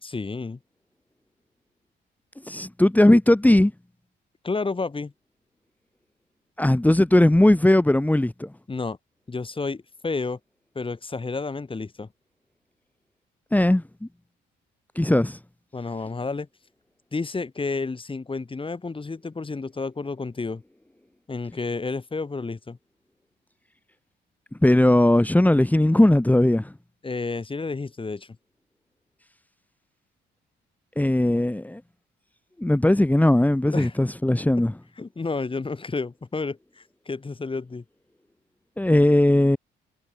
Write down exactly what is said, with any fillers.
Sí, ¿Tú te has visto a ti? claro, papi. Ah, entonces tú eres muy feo, pero muy listo. No, yo soy feo, pero exageradamente listo. Eh, quizás. Bueno, vamos a darle. Dice que el cincuenta y nueve punto siete por ciento está de acuerdo contigo en que eres feo, pero listo. Pero yo no elegí ninguna todavía. Eh, sí le dijiste, de hecho. Eh, me parece que no, eh, me parece que estás flasheando. No, yo no creo, pobre. ¿Qué te salió a ti? Eh,